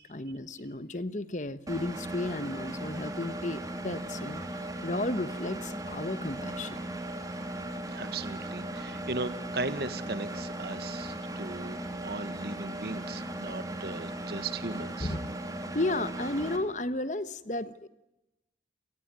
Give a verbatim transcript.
kindness, you know, gentle care, feeding stray animals, or helping pe- pets, you know, it all reflects our compassion. Absolutely. You know, kindness connects us to all living beings, not uh, just humans. Yeah, and you know, I realize that